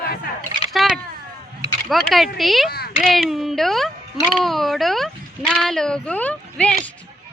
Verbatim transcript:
Start. ఒకటి, రెండు, మూడు, నాలుగు, వేస్ట్.